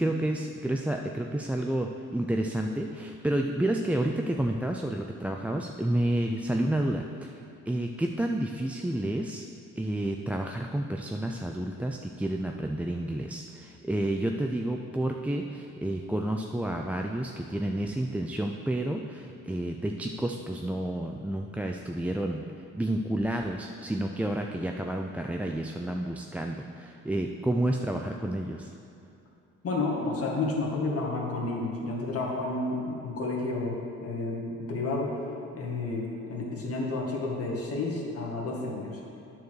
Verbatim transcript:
Creo que es, creo, esa, creo que es algo interesante, pero vieras que ahorita que comentabas sobre lo que trabajabas, me salió una duda. Eh, ¿qué tan difícil es eh, trabajar con personas adultas que quieren aprender inglés? Eh, yo te digo porque eh, conozco a varios que tienen esa intención, pero eh, de chicos pues no, nunca estuvieron vinculados, sino que ahora que ya acabaron carrera y eso andan buscando. Eh, ¿cómo es trabajar con ellos? Bueno, o sea, es mucho mejor que trabajar con niños. Yo antes trabajaba en un colegio eh, privado eh, enseñando a chicos de seis a doce años.